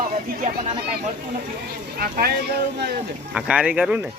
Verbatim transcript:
આ કારીગરું ને